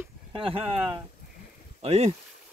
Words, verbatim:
Aí